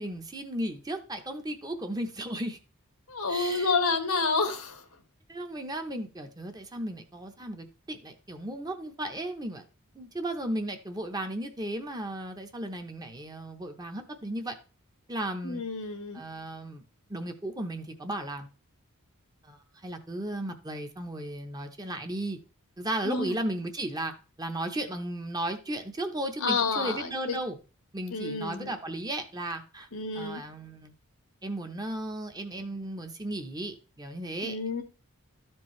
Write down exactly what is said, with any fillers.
Mình xin nghỉ trước tại công ty cũ của mình rồi. Ừ, rồi làm nào? Thế xong mình á, mình, kiểu, trời ơi, tại sao mình lại có ra một cái quyết định lại, kiểu, ngu ngốc như vậy ấy? Mình bảo ừm, chưa bao giờ mình lại, kiểu, vội vàng đến như thế mà tại sao lần này mình lại, ờ, vội vàng hấp tấp đến như vậy? Làm Ừm. ờ, đồng nghiệp cũ của mình thì có bảo là "Ờ, hay là cứ mặt dày xong rồi nói chuyện lại đi." Thực ra là lúc ấy là mình mới chỉ là là nói chuyện bằng nói chuyện trước thôi chứ mình cũng chưa hề viết Ờ, đơn chứ đâu. Mình chỉ nói với ừm. cả quản lý ấy là "Ờ, Ừm. em muốn, ơ, em em muốn xin nghỉ", kiểu như thế. Ừm.